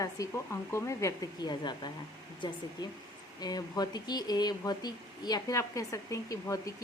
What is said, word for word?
राशि को अंकों में व्यक्त किया जाता है, जैसे कि भौतिकी भौतिक या फिर आप कह सकते हैं कि भौतिकी